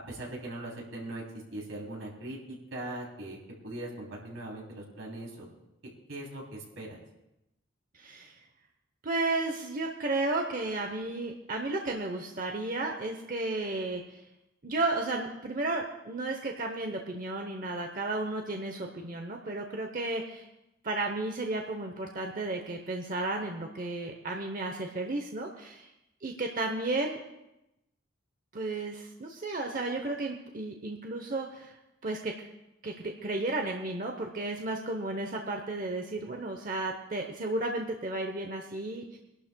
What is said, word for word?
a pesar de que no lo acepten, no existiese alguna crítica, que que pudieras compartir nuevamente los planes, o ¿qué qué es lo que esperas? Pues, yo creo que a mí a mí lo que me gustaría es que yo, o sea, primero, no es que cambien de opinión ni nada, cada uno tiene su opinión, ¿no? Pero creo que para mí sería como importante de que pensaran en lo que a mí me hace feliz, ¿no? Y que también pues, no sé, o sea, yo creo que in i incluso, pues, que que cre creyeran en mí, ¿no? Porque es más como en esa parte de decir, bueno, o sea, te seguramente te va a ir bien así